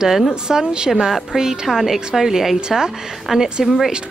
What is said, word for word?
Sun Shimmer Pre-Tan Exfoliator, and it's enriched